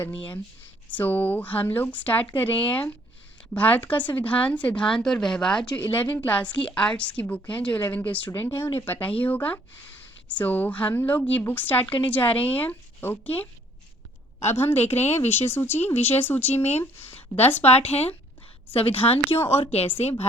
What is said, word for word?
करनी है। सो so, हम लोग स्टार्ट कर रहे हैं भारत का संविधान, सिद्धांत और व्यवहार, जो इलेवन क्लास की आर्ट्स की बुक हैं। जो इलेवन के स्टूडेंट हैं उन्हें पता ही होगा। सो so, हम लोग ये बुक स्टार्ट करने जा रहे हैं। Okay okay? अब हम देख रहे हैं विषय सूची। विषय सूची में दस पाठ हैं। संविधान क्यों और कैसे,